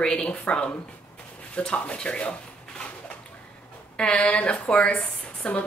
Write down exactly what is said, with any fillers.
separating from the top material. And of course, some of